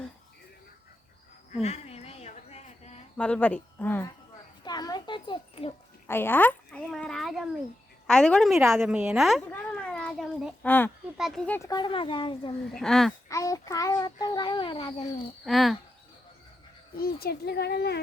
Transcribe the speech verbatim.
mulberry tomato చెట్లు అయ్యా అది మా రాజమ్మ అది కూడా మీ రాజమ్మయేనా మా రాజమ్మదే ఈ పత్తి చెట్టు కూడా మా రాజమ్మదే అది కాయ మొత్తం కూడా మా రాజమ్మే ఈ చెట్లు కూడా